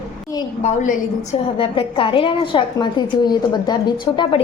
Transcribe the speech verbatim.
એક બાઉલ લઈ લીધું છે. હવે આપણે કારેલાના શાકમાંથી જોઈએ તો બધા બીજ છૂટા પડી